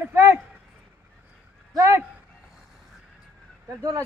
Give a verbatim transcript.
Perfect! Perfect! Perdona.